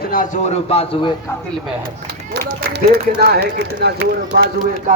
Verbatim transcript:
कितना जोर बाजुए कातिल में है, देखना है कितना जोर बाजुए का